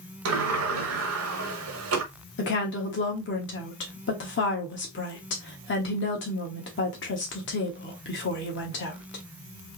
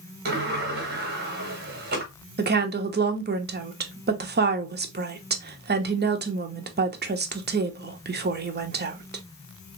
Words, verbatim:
The candle had long burnt out, but the fire was bright, and he knelt a moment by the trestle table before he went out.